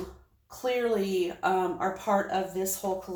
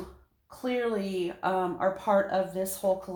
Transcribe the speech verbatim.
clearly um, are part of this whole collection.